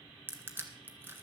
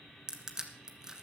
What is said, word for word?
(no speech)